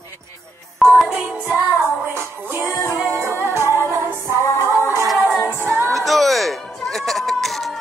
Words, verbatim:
With